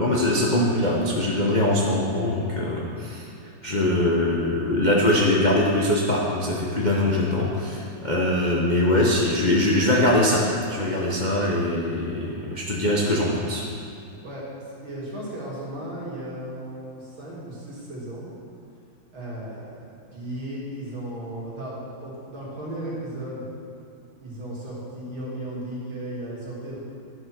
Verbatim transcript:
Non, mais ça, ça tombe bien, parce que je viendrai en ce moment, donc euh, je... là, tu vois, j'ai regardé tous les South Park, donc ça fait plus d'un an que j'attends. Euh, mais ouais, si, je, vais, je, je vais regarder ça, je vais regarder ça et je te dirai ce que j'en pense. Ouais, je pense qu'en ce moment, il y a cinq ou six saisons. Euh, puis ils ont, dans, dans le premier épisode, ils ont sorti, ils ont, ils ont dit qu'il allait sortir